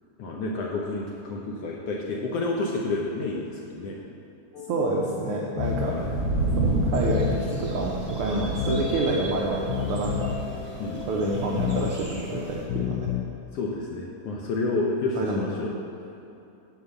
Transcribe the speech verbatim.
まあね、外国人観光客がいっぱい来て、お金を落としてくれるとね、いいんですけどね。そうですね。なんか、その海外の人とかもお金持ち、それで経済が前はまたなんか、うん、それで日本に新しいことをされたりっていうので。そうですね。まあ、それをよしとしましょう。